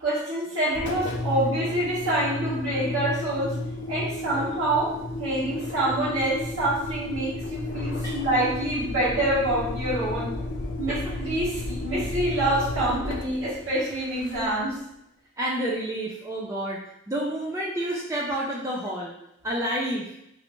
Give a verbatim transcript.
Question seven was obviously designed to break our souls, and somehow hearing someone else suffering makes you feel slightly better about your own. Mystery, mystery loves company, especially in exams. And the relief, oh God, the moment you step out of the hall, alive.